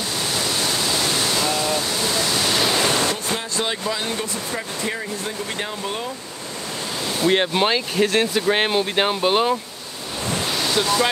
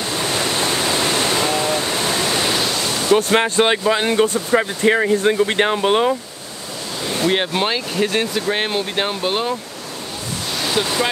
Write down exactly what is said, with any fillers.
Uh, go smash the like button. Go subscribe to Terry. His link will be down below. We have Mike. His Instagram will be down below. Subscribe.